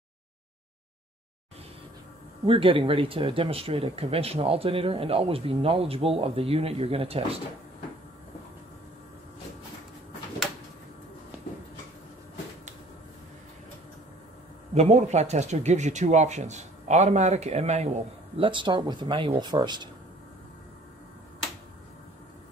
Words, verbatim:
We're getting ready to demonstrate a conventional alternator, and always be knowledgeable of the unit you're going to test. The Motorplat tester gives you two options, automatic and manual. Let's start with the manual first.